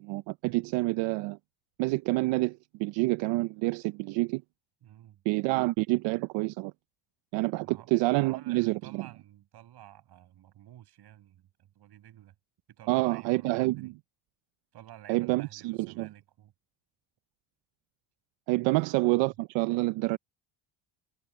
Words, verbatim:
مجد سامي ده ماسك كمان نادي في بلجيكا، كمان ليرسي بلجيكي، مم. بيدعم بيجيب لعيبه كويسه برضه. يعني انا بح- ما كنت هو زعلان ان هو طلع نزل بصراحه. طلع طلع آه، مرموش يعني بتاعت وادي دجلة، بيتر اه مورايني هيبقى من هيبقى, بدري، طلع لعيبة هيبقى الأهلي مكسب ان شاء الله. والزمالك و... هيبقى مكسب واضافه ان شاء الله للدرجه.